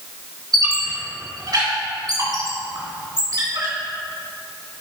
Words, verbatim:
(no speech)